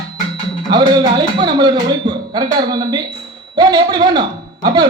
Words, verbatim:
அவர்களோட அழைப்பு நம்மளோட உழைப்பு கரெக்டா இருக்கும் தம்பி. போன எப்படி போடணும் அப்ப